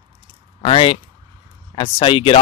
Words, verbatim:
Alright, that's how you get off.